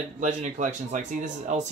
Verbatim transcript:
Legendary collections. Like, see, this is L C